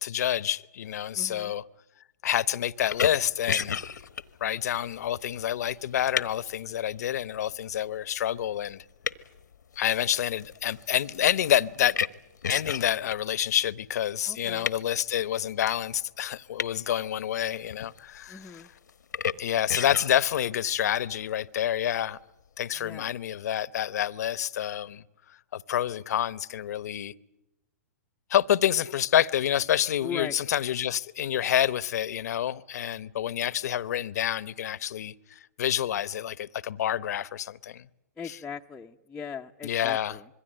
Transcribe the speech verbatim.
to judge, you know, and Mhm. so I had to make that list and write down all the things I liked about her and all the things that I didn't and all the things that were a struggle, and I eventually ended em end ending that that ending that, uh, relationship because, you know, Okay. the list, it wasn't balanced. It was going one way, you know? Mhm. Yeah, so that's definitely a good strategy right there, yeah. Thanks for Yeah. reminding me of that that that list, um, of pros and cons can really help put things in perspective, you know, especially you're Right. sometimes you're just in your head with it, you know, and but when you actually have it written down, you can actually visualize it like a like a bar graph or something. Exactly. Yeah, Yeah. exactly.